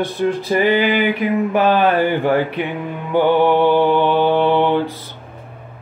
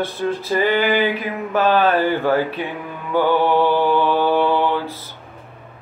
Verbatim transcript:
Are taken by Viking boats.